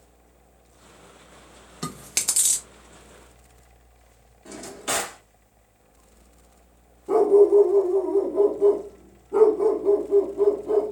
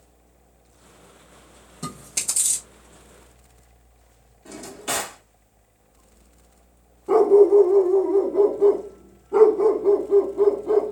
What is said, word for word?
(no speech)